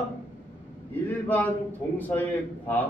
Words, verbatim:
일반 동사의 과